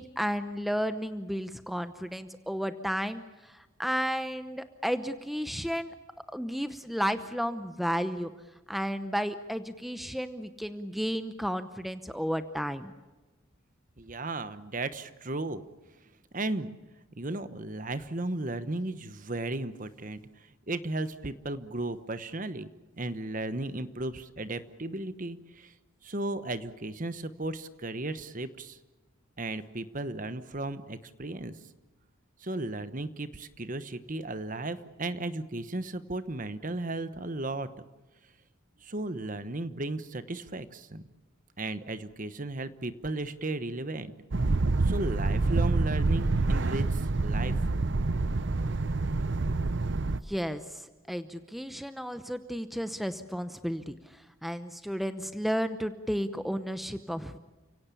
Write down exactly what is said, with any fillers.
and learning builds confidence over time, and education uh, gives lifelong value, and by education we can gain confidence over time. Yeah, that's true. And you know, lifelong learning is very important. It helps people grow personally, and learning improves adaptability. So, education supports career shifts, and people learn from experience. So, learning keeps curiosity alive, and education support mental health a lot. So, learning brings satisfaction, and education help people stay relevant. So, lifelong learning enriches life. Yes, education also teaches responsibility, and students learn to take ownership of